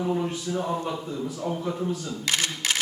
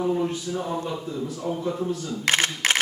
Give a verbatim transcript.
kronolojisini anlattığımız avukatımızın bizim